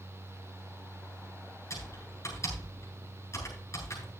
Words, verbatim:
(no speech)